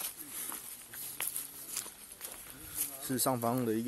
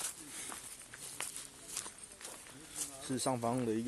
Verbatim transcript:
是上方的一个。